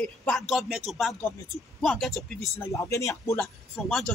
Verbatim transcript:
bad government to bad government to go and get your P V C now. You are getting Akpola from one